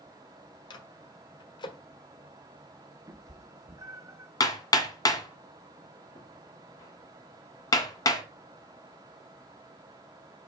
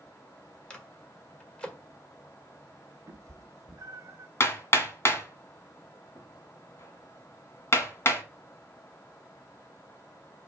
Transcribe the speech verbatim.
(no speech)